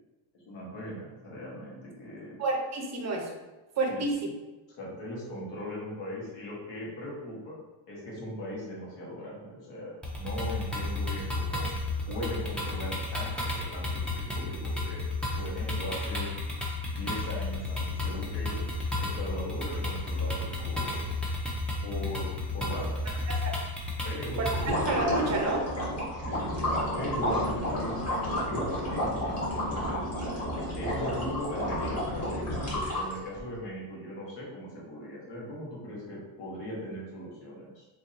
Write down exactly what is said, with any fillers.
Es una pena, realmente, que, Fuertísimo eso, que fuertísimo. los carteles controlen un país y lo que preocupa es que es un país demasiado grande. O sea, no entiendo bien cómo pueden controlar tanto, tanto individuo, porque, por ejemplo, hace diez años anunció que El Salvador era controlado por, por, por maras. Por Pero la salvatrucha, ¿no? ellos ellos pudo arreglarlo. En el caso de México, yo no sé cómo se podría hacer. ¿Cómo tú crees que podría tener solución a eso?